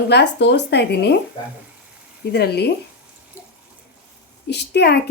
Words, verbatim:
Glass ತೋರಿಸ್ತಾ ಇದ್ದೀನಿ. ಇದರಲ್ಲಿ ಇಷ್ಟೇ ಹಾಕಿ